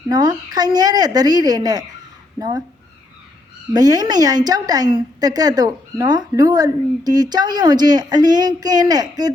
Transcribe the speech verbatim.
နော်ခိုင်မြဲတဲ့သတိတွေနဲ့နော်မယိမ့်မယိုင်ကြောက်တိုင်တကက်တို့နော်လူဒီကြောက်ရွံ့ခြင်းအလင်းကင်းတဲ့